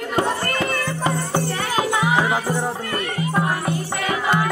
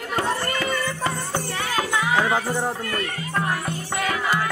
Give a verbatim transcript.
अरे बात कराओ तुम।